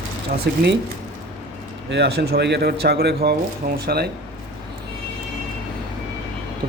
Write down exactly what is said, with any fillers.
চা শিখনি এই আসেন সবাইকে একটা করে চা করে খাওয়াবো, সমস্যা নাই।